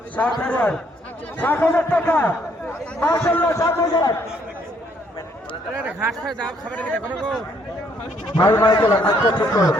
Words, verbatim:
ষাট হাজার ষাট হাজার টাকা মাশাআল্লাহ ষাট হাজার ভাই ভাই চলো আচ্ছা ঠিক করো